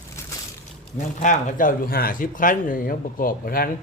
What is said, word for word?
ยังข้างเขาเจ้าอยู่ห้าสิบคันยังประกอบบ่ทัน